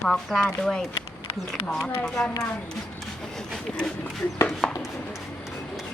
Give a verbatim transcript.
เพราะกล้าด้วยพีชมอส